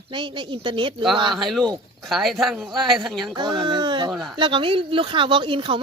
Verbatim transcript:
ในในอินเทอร์เน็ตหรือว่าให้ลูกขายทั้งไลน์ทั้งหยังเขาน่ะเขาน่ะแล้วก็มีลูกค้า walk in เขา